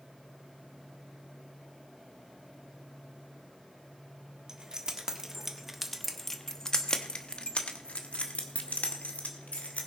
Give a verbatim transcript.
(no speech)